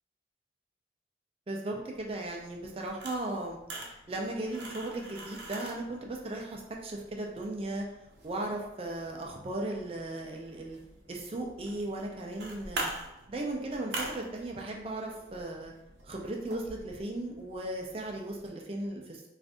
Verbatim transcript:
بالضبط كده، يعني بصراحة لمّا جالي الشغل الجديد ده أنا كنت بس رايحة أستكشف كده الدنيا، وأعرف أخبار ال ال ال السوق إيه، وأنا كمان دايمًا كده من فترة للتانية باحب أعرف خبرتي وصلت لفين، وسعري وصل لفين في السوق.